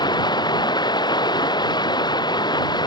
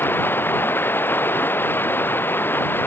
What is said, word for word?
(no speech)